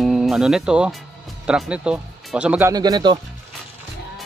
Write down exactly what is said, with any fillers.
ano nito, truck nito. O so magkano yung ganito?